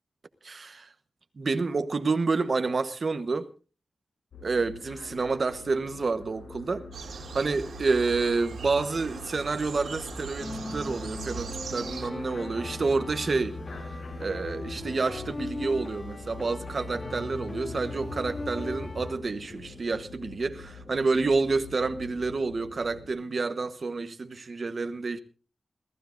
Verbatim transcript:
Benim okuduğum bölüm animasyondu. Ee, bizim sinema derslerimiz vardı okulda. Hani ee, bazı senaryolarda stereotipler oluyor, fenotipler bilmem ne oluyor. İşte orada şey, ee, işte yaşlı bilge oluyor mesela. Bazı karakterler oluyor. Sadece o karakterlerin adı değişiyor. İşte yaşlı bilge. Hani böyle yol gösteren birileri oluyor. Karakterin bir yerden sonra işte düşüncelerini değiştiriyor